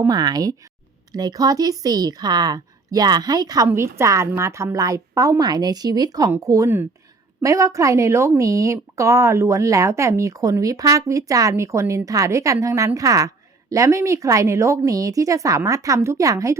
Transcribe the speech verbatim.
หมายในข้อที่สี่ค่ะอย่าให้คำวิจารณ์มาทำลายเป้าหมายในชีวิตของคุณไม่ว่าใครในโลกนี้ก็ล้วนแล้วแต่มีคนวิพากษ์วิจารณ์มีคนนินทาด้วยกันทั้งนั้นค่ะและไม่มีใครในโลกนี้ที่จะสามารถทำทุกอย่างให้